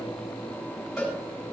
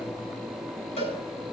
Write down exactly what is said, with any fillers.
(no speech)